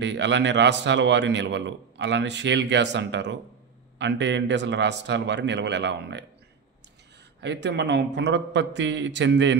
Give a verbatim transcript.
అలానే రాష్ట్రాల వారి నిల్వలు, అలానే షేల్ గ్యాస్ అంటారు. అంటే ఏంటి, అసలు రాష్ట్రాల వారి నిల్వలు ఎలా ఉన్నాయి? అయితే మనం పునరుత్పత్తి చెందే